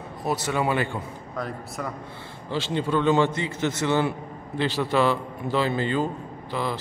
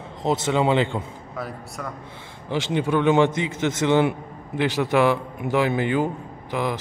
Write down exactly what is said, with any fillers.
Hot, selam aleikum. Aleikum, selam. Është një problematik të cilën deshta ta ndaj me ju, ta